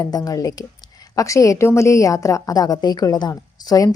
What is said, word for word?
ബന്ധങ്ങളിലേക്ക്. പക്ഷേ ഏറ്റവും വലിയ യാത്ര അത് അകത്തേക്കുള്ളതാണ്. സ്വയം